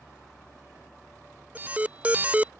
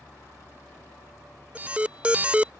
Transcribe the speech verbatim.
(no speech)